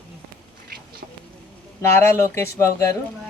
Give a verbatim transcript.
నారా లోకేష్ బాబు గారు